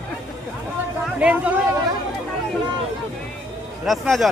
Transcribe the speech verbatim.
রসনা জল